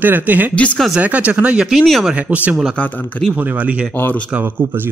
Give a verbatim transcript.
रहते हैं, जिसका जायका चखना यकीनी अमर है, उससे मुलाकात अनकरीब होने वाली है और उसका वकूफ पजीर